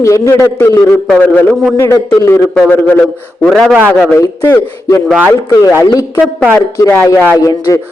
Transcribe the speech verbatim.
என்னிடத்தில் இருப்பவர்களும் உன்னிடத்தில் இருப்பவர்களும் உறவாக வைத்து என் வாழ்க்கையை அழிக்க பார்க்கிறாயா என்று